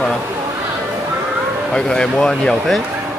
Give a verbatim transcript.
Ôi, em mua nhiều thế.